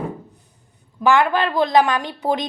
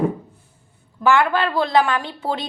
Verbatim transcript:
বারবার বললাম আমি পড়ি